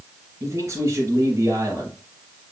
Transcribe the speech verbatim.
He thinks we should leave the island.